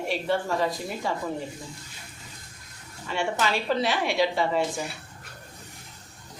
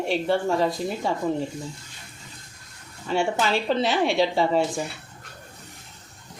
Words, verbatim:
एकदाच मगाशी मी टाकून घेतलं आणि आता पाणी पण नाही ह्याच्यात टाकायचं.